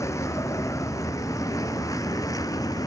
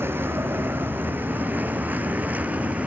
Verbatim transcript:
(no speech)